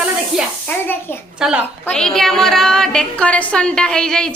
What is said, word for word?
चलो देखिया चलो देखिया चलो एइटी हमर डेकोरेशन टा हे जाई